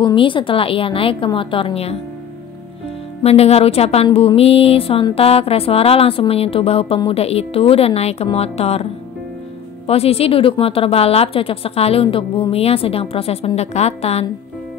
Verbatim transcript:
Bumi setelah ia naik ke motornya. Mendengar ucapan Bumi, sontak Reswara langsung menyentuh bahu pemuda itu dan naik ke motor. Posisi duduk motor balap cocok sekali untuk Bumi yang sedang proses pendekatan.